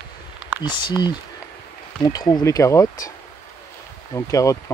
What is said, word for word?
Ici, on trouve les carottes. Donc carottes